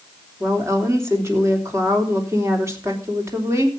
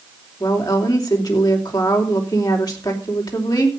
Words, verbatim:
"Well, Ellen," said Julia Cloud, looking at her speculatively,